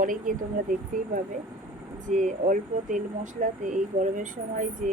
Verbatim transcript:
পরে গিয়ে তোমরা দেখতেই পাবে যে অল্প তেল মশলাতে এই গরমের সময় যে